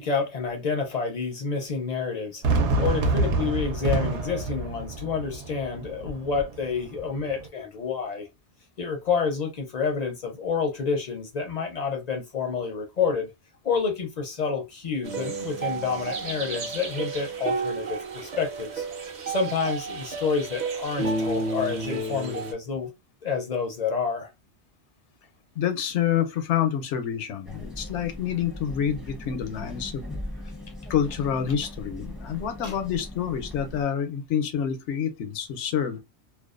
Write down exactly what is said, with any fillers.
out and identify these missing narratives, or to critically re-examine existing ones to understand what they omit and why. It requires looking for evidence of oral traditions that might not have been formally recorded, or looking for subtle cues within dominant narratives that hint at alternative perspectives. Sometimes the stories that aren't told are as informative as, the, as those that are. That's a profound observation. It's like needing to read between the lines of cultural history. And what about the stories that are intentionally created to serve